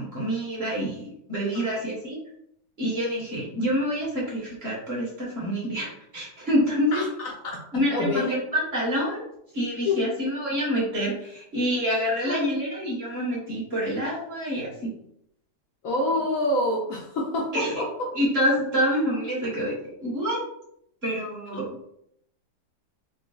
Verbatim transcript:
comida y bebidas y así. Y yo dije, yo me voy a sacrificar por esta familia. Entonces me remangué el pantalón y dije, así me voy a meter. Y agarré la hielera y yo me metí por el agua y así. ¡Oh! Y toda, toda mi familia se quedó de, ¿what? Pero